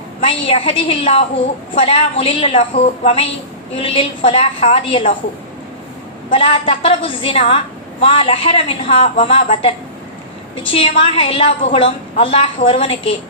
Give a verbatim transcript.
My யஹ்திஹில்லாஹு ஃபலா முலில்ல லஹு வ my யுலில் ஃபலா ஹாதிய லஹு வலா தக்ரபுஸ் ஸினா மா லஹர மின்ஹா வ மா பதன். நிச்சயமாக எல்லா புகழும் அல்லாஹ் ஒருவனுக்கே.